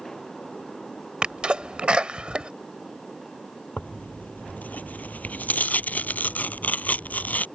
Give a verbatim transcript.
(no speech)